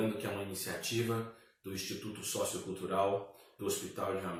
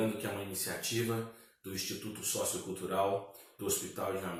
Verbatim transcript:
que é uma iniciativa do Instituto Sociocultural do Hospital de